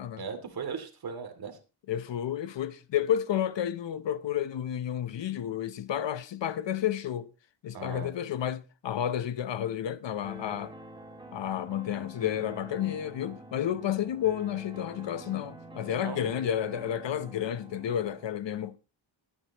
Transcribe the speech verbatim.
É, tu foi, tu foi nessa? Eu fui, eu fui. Depois coloca aí no, procura aí no, em um vídeo, esse parque, eu acho que esse parque até fechou. Esse parque até Ah, fechou, mas a roda gigante, a roda gigante não, a, a, a montanha-russa dele era bacaninha, viu? Mas eu passei de boa, não achei tão radical assim não. Mas era não. grande, era, era daquelas grandes, entendeu? Era daquela mesmo.